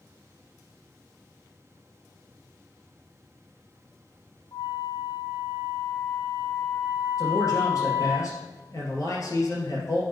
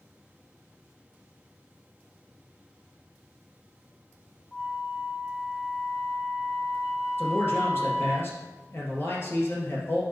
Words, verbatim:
So more jobs have passed, and the light season had